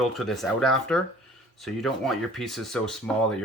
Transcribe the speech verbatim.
filter this out after. So you don't want your pieces so small that you're